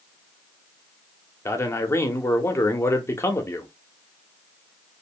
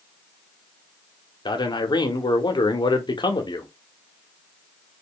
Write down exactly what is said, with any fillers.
Dot and Irene were wondering what had become of you.